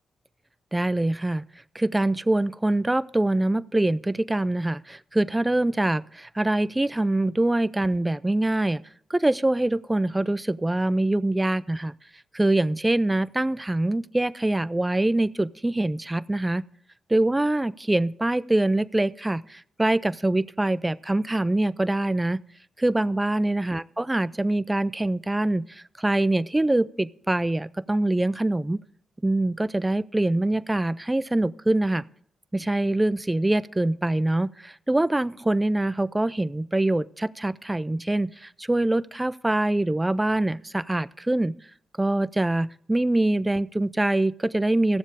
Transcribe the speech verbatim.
ได้เลยค่ะ คือการชวนคนรอบตัวนะมาเปลี่ยนพฤติกรรมน่ะค่ะคือถ้าเริ่มจากอะไรที่ทำด้วยกันแบบง่ายๆอะก็จะช่วยให้ทุกคนเขารู้สึกว่าไม่ยุ่งยากน่ะค่ะคืออย่างเช่นนะตั้งถังแยกขยะไว้ในจุดที่เห็นชัดนะคะหรือว่าเขียนป้ายเตือนเล็กๆค่ะใกล้กับสวิตช์ไฟแบบขำๆเนี่ยก็ได้นะคือบางบ้านเนี่ยนะคะเขาอาจจะมีการแข่งกันใครเนี่ยที่ลืมปิดไฟอะก็ต้องเลี้ยงขนม อืมก็จะได้เปลี่ยนบรรยากาศให้สนุกขึ้นน่ะค่ะไม่ใช่เรื่องซีเรียสเกินไปเนาะหรือว่าบางคนเนี่ยนะเขาก็เห็นประโยชน์ชัดๆค่ะอย่างเช่นช่วยลดค่าไฟหรือว่าบ้านน่ะสะอาดขึ้นก็จะไม่มีแรงจูงใจก็จะได้มี